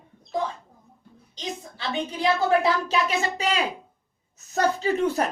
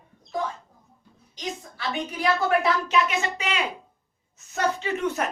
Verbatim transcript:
तो इस अभिक्रिया को बेटा हम क्या कह सकते हैं? सब्स्टिट्यूशन।